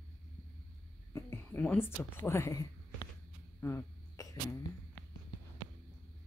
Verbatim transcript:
He wants to play. Okay.